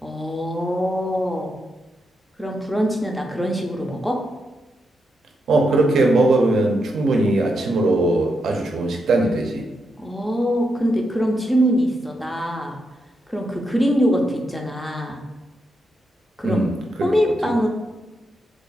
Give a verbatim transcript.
어, 그럼 브런치는 다 그런 식으로 먹어? 어, 그렇게 먹으면 충분히 아침으로 아주 좋은 식단이 되지. 어, 근데 그럼 질문이 있어. 나, 그럼 그 그릭 요거트 있잖아. 그럼 음, 그리고 또, 호밀빵은